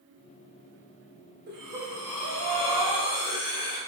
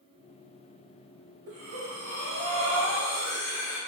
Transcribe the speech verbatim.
(no speech)